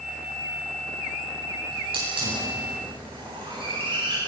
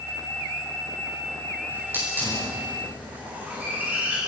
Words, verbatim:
(no speech)